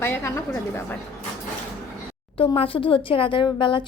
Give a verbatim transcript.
পায়া কান্না করে দিবে আবার। তো মাসুদ হচ্ছে রাতের বেলা